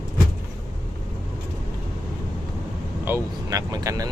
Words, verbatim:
โอ้หนักเหมือนกันนั้น